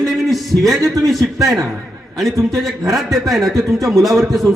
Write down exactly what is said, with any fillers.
नेहमी शिव्या जे तुम्ही शिकताय ना आणि तुमच्या जे घरात देताय ना ते तुमच्या मुलावरती